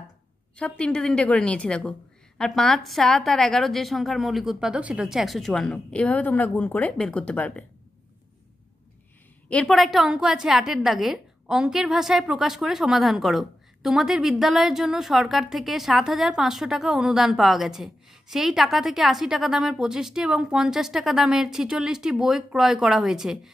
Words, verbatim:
সব তিনটে তিনটে করে নিয়েছি দেখো। আর পাঁচ সাত আর এগারো যে সংখ্যার মৌলিক উৎপাদক সেটা হচ্ছে একশো চুয়ান্ন। এইভাবে তোমরা গুণ করে বের করতে পারবে। এরপর একটা অঙ্ক আছে আটের দাগের, অঙ্কের ভাষায় প্রকাশ করে সমাধান করো। তোমাদের বিদ্যালয়ের জন্য সরকার থেকে সাত হাজার পাঁচশো টাকা অনুদান পাওয়া গেছে। সেই টাকা থেকে আশি টাকা দামের পঁচিশটি এবং পঞ্চাশ টাকা দামের ছিচল্লিশটি বই ক্রয় করা হয়েছে।